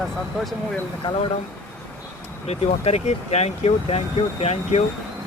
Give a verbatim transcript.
సంతోషము వీళ్ళని కలవడం. ప్రతి ఒక్కరికి thank you thank you thank you